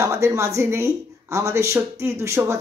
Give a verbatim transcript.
আমাদের মাঝে নেই, আমাদের সত্যি দুশো বছর